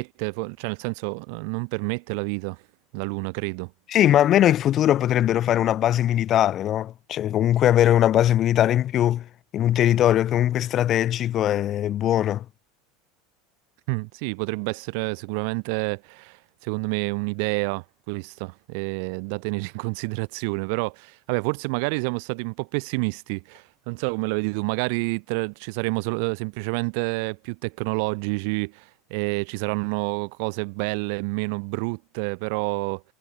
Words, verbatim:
cioè nel senso, eh, non permette la vita, la Luna, credo. Sì, ma almeno in futuro potrebbero fare una base militare, no? Cioè, comunque avere una base militare in più in un territorio comunque strategico è buono. Mm, sì, potrebbe essere sicuramente, secondo me, un'idea questa, eh, da tenere in considerazione, però, vabbè, forse magari siamo stati un po' pessimisti, non so come la vedi tu, magari tra- ci saremo solo- eh, semplicemente più tecnologici e ci saranno cose belle e meno brutte, però